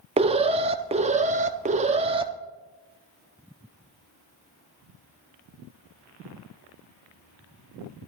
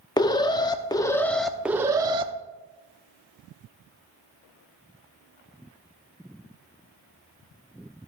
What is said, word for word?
(no speech)